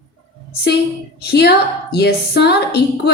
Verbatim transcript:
Say here S R equals